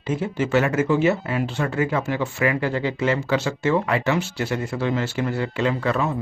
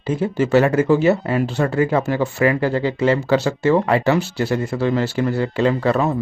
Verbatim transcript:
ठीक है। तो ये पहला ट्रिक हो गया। एंड दूसरा ट्रिक है, अपने को फ्रेंड का जगह क्लेम कर सकते हो आइटम्स, जैसे जैसे तो मैं स्क्रीन में जैसे क्लेम कर रहा हूँ,